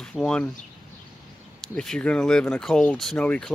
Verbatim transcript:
One, if you're going to live in a cold, snowy climate,